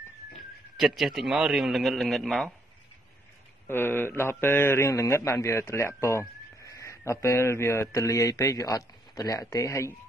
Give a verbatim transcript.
chật chật tịnh máu riêng lưng ngật lưng ngật máu đó pe riêng lưng ngật bạn việc lẹ pong đó pe việc tê liê pe việc ọt tê lẹ tế hay